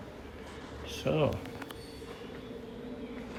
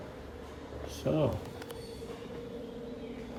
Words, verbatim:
So.